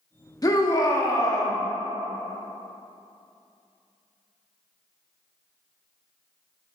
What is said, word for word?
(no speech)